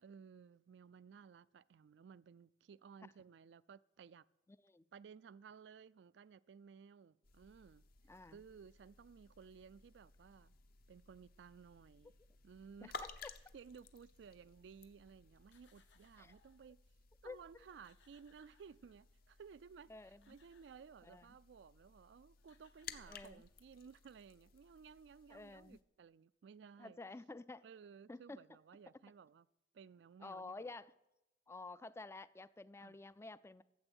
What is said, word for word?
เออแมวมันน่ารักอะแอมแล้วมันเป็นขี้อ้อนใช่ไหมแล้วก็แต่อยากอืมประเด็นสำคัญเลยของการอยากเป็นแมวอืมอ่า คือฉันต้องมีคนเลี้ยงที่แบบว่าเป็นคนมีตังค์หน่อยอืมเลี้ยงดูปูเสืออย่างดีอะไรอย่างเงี้ยไม่ให้อดอยากไม่ต้องไปต้องร้อนหากินอะไรอย่างเงี้ยเข้าใจใช่ไหมเไม่ออใช่แมวที่แบบสภาพเออผอมแล้วบอกเออกูต้องไปหาของเออกินอะไรอย่างเงี้ยเงี้ยวเงี้ยวเงี้ยวเงี้เอยวเงี้ยวอยู่ออะไรอย่างเงี้ยไม่ได้ เข้าใจเข้าใจเออคือเหมือนแบบว่าอยากให้แบบว่าเป็นน้องแมอ๋อวที่แบบอยากอ๋อเข้าใจแล้วอยากเป็นแมวเลี้ยงอ่ะไม่อยากเป็นแมว